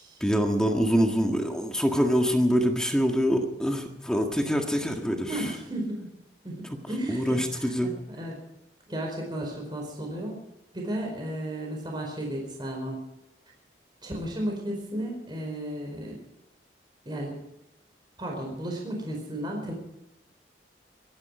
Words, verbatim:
Bir yandan uzun uzun böyle onu sokamıyorsun, böyle bir şey oluyor falan, teker teker böyle çok uğraştırıcı. Evet. Gerçekten aşırı tatsız oluyor. Bir de e, mesela ben şey de hiç sevmem. Çamaşır makinesini e, yani pardon bulaşık makinesinden